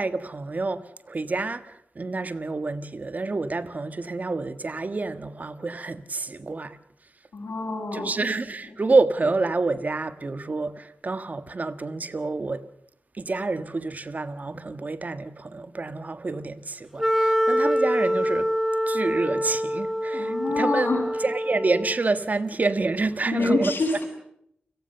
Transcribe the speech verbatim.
带一个朋友回家，嗯，那是没有问题的。但是我带朋友去参加我的家宴的话，会很奇怪。哦，就是如果我朋友来我家，比如说刚好碰到中秋，我一家人出去吃饭的话，我可能不会带那个朋友，不然的话会有点奇怪。但他们家人就是巨热情，他们家宴连吃了三天，连着带了我。